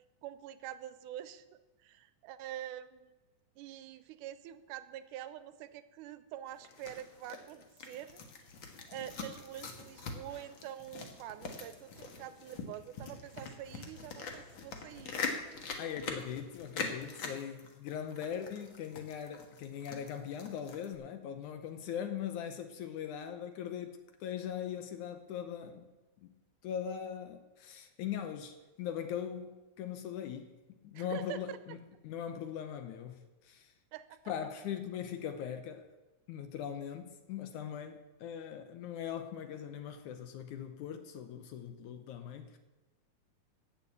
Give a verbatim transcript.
complicadas hoje. Uh, e fiquei assim um bocado naquela, não sei o que é que estão à espera que vai acontecer uh, nas ruas de Lisboa, então, pá, não sei, estou assim um bocado nervosa. Estava a pensar sair e já não sei se vou sair. Ai, acredito, acredito, sei, grande derby, quem ganhar, quem ganhar é campeão, talvez, não é? Pode não acontecer, mas há essa possibilidade, acredito que esteja aí a cidade toda, toda em auge. Ainda bem que eu, que eu não sou daí, não é um problema, não é um problema meu. Pá, prefiro que o Benfica perca, naturalmente, mas também uh, não é algo que me aqueça nem me arrefeça. Sou aqui do Porto, sou do, sou do clube também.